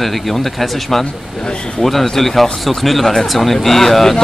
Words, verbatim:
Region der Kaiserschmarrn oder natürlich auch so Knödelvariationen wie äh,